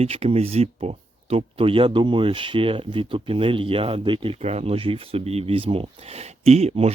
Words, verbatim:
нічками Zippo. Тобто, я думаю, ще від Opinel я декілька ножів собі візьму. І,